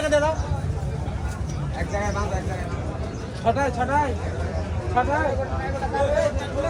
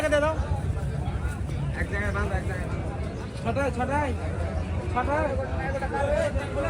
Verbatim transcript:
ছটায় ছটায় ছটায়